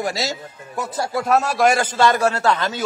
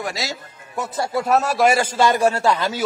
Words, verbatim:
भने कक्षा कोठामा गएर सुधार गर्ने त हामी